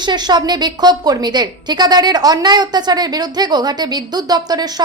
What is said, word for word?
পুলিশের সামনে বিক্ষোভ কর্মীদের। ঠিকাদারের অন্যায় অত্যাচারের বিরুদ্ধে গোঘাটে বিদ্যুৎ দপ্তরের